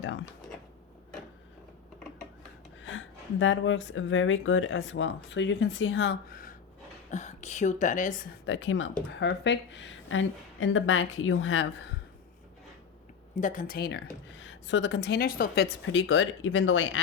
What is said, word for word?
down. That works very good as well. So you can see how cute that is. That came out perfect. And in the back you have the container. So the container still fits pretty good, even though I